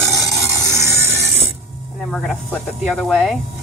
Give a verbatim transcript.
And then we're gonna flip it the other way.